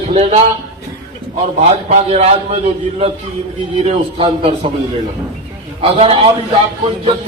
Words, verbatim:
लेना और भाजपा के राज में जो जिल्लत की जिंदगी जी रहे उसका अंतर समझ लेना। अगर अब आपको इज्जत